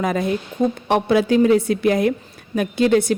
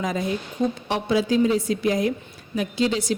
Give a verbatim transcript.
आहे. खूप अप्रतिम रेसिपी आहे. नक्की रेसिपी